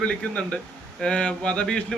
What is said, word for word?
വിളിക്കുന്നുണ്ട്, വധഭീഷണി